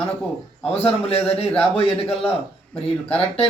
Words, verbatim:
మనకు అవసరం లేదని రాబోయే ఎన్నికల్లో మరి వీళ్ళు కరెక్టే